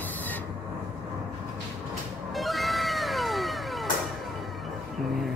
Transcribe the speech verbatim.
Wow. Yeah.